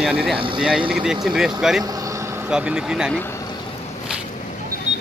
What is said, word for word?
यहाँनिर हामी चाहिँ यहाँ अलिकति एकछिन रेस्ट गऱ्यौँ, सबै निक्लिन हामी।